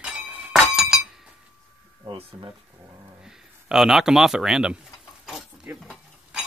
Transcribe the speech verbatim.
Oh, symmetrical. All right. Oh, knock them off at random. Oh, forgive me.